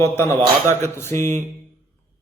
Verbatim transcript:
ਬਹੁਤ ਧੰਨਵਾਦ ਆ ਕਿ ਤੁਸੀਂ